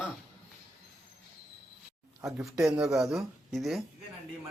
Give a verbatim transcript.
ఆ గిఫ్ట్ ఏందో కాదు ఇది.